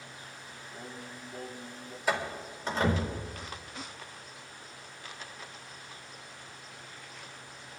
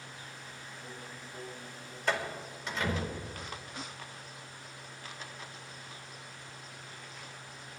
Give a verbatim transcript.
(no speech)